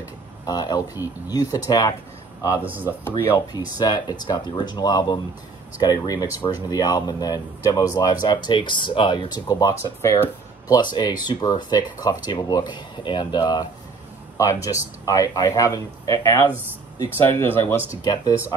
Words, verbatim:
uh, L P Youth Attack. Uh, this is a three L P set. It's got the original album, it's got a remix version of the album, and then demos, lives, outtakes, uh, your typical box set fare, plus a super thick coffee table book. And uh, I'm just, I, I haven't, as excited as I was to get this,